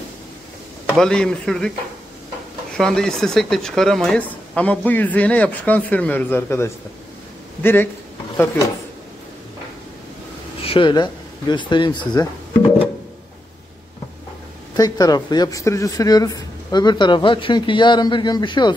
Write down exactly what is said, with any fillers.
Baliyemi sürdük. Şu anda istesek de çıkaramayız. Ama bu yüzeyine yapışkan sürmüyoruz arkadaşlar. Direkt takıyoruz. Şöyle göstereyim size. Tek taraflı yapıştırıcı sürüyoruz. Öbür tarafa. Çünkü yarın bir gün bir şey olsa